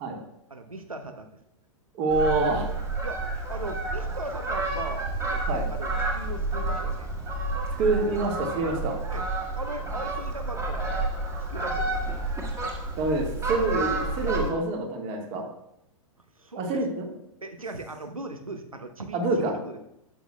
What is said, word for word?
はい、あのミスター・サタンです。おお。いや、あのミスター・サタンが、はい、あの作りましたよね。作りました、作りました。あれ、あれを見たかったら、ダメです。セルに、セルに倒せなかったんじゃないですか。あ、セル、え、違う違う、あのブーです、ブーです。あのチビ、あ、ブーか。